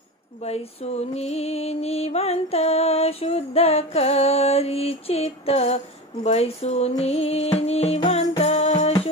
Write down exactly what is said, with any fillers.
बैसुनी निवांत शुद्ध करी चित्त, बैसुनी निवांत